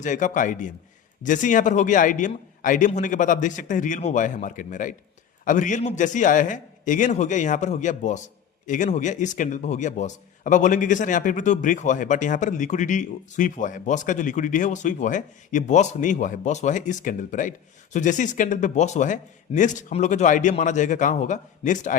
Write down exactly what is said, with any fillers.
जाएगा आपका आईडीएम। जैसे यहां पर हो गया आईडीएम, आईडीएम होने के बाद आप देख सकते हैं रियल मूव आया है मार्केट में, राइट। अब रियल मूव जैसे ही आया है अगेन हो गया, यहां पर हो गया बॉस, अगेन हो गया इस कैंडल पर हो गया बॉस। अब आप बोलेंगे कि सर यहां पे तो ब्रेक हुआ है, बट यहां पर लिक्विडिटी स्वीप हुआ है, बॉस का जो लिक्विडिटी है वो स्वीप हुआ है, ये बॉस नहीं हुआ है, बॉस हुआ है इस कैंडल पे, राइट। सो जैसे इस कैंडल पे बॉस हुआ है, नेक्स्ट हम लोग का जो आईडीएम माना जाएगा कहां होगा, नेक्स्ट